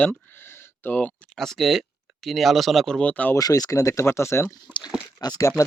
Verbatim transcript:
তো আজকে কি নিয়ে আলোচনা করব তা অবশ্যই স্ক্রিনে দেখতে পারতেছেন। আজকে আপনাদের